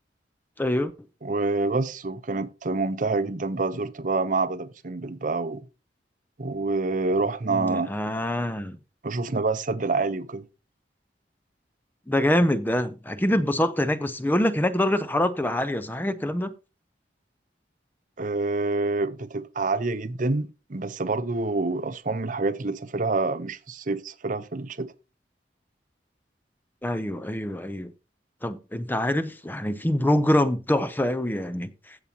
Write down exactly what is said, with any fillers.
ايوه. وبس، وكانت ممتعة جدا بقى. زرت بقى معبد أبو سمبل بقى و... ورحنا آه. وشوفنا بقى السد العالي وكده. ده جامد، ده اكيد اتبسطت هناك، بس بيقول لك هناك درجه الحراره بتبقى عاليه، صحيح الكلام ده؟ أه، بتبقى عالية جدا، بس برضو أسوان من الحاجات اللي تسافرها مش في الصيف، تسافرها في الشتاء. ايوه ايوه ايوه. طب انت عارف يعني في بروجرام تحفه قوي يعني،